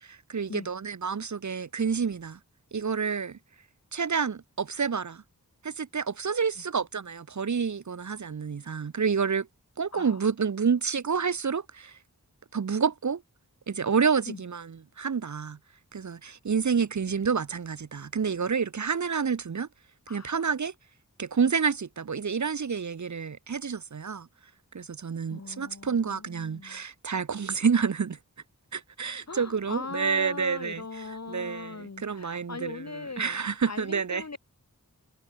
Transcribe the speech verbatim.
그리고 이게 너네 마음속에 근심이다. 이거를 최대한 없애봐라. 했을 때 없어질 수가 없잖아요. 버리거나 하지 않는 이상. 그리고 이거를 꽁꽁 뭉 뭉치고 할수록 더 무겁고 이제 어려워지기만 한다. 그래서 인생의 근심도 마찬가지다. 근데 이거를 이렇게 하늘 하늘 두면 그냥 편하게 이렇게 공생할 수 있다. 뭐 이제 이런 식의 얘기를 해주셨어요. 그래서 저는 스마트폰과 그냥 잘 공생하는 쪽으로 아, 네네네 네, 네, 이런. 그런 아니, 마인드를 오늘 알림 네네 때문에